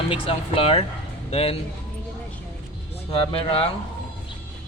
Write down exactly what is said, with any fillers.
Mix ang flour, then swammer ang